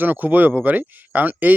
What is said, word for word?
জন্য খুবই উপকারী, কারণ এই